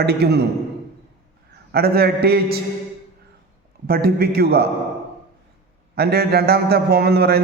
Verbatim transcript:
പഠിക്കുന്നു. അടുത്ത ടീച്ച്, പഠിപ്പിക്കുക. അതിൻ്റെ രണ്ടാമത്തെ ഫോം എന്ന് പറയുന്നത്